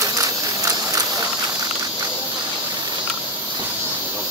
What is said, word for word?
(no speech)